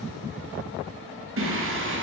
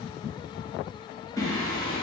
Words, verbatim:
(no speech)